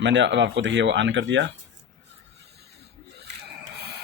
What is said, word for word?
मैंने अब आपको देखिए वो ऑन कर दिया।